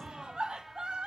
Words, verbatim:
(no speech)